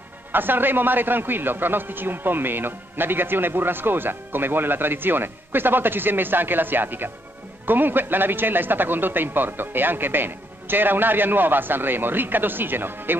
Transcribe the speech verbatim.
A Sanremo mare tranquillo, pronostici un po' meno, navigazione burrascosa, come vuole la tradizione. Questa volta ci si è messa anche l'asiatica. Comunque la navicella è stata condotta in porto, e anche bene. C'era un'aria nuova a Sanremo, ricca d'ossigeno, e